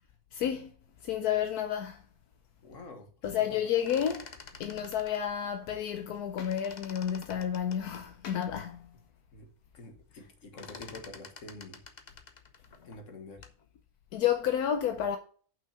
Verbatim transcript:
Sí, sin saber nada. Wow. O sea, yo llegué y no sabía pedir cómo comer ni dónde estaba el baño, nada. ¿Y, y cuánto tiempo tardaste en, en aprender? Yo creo que para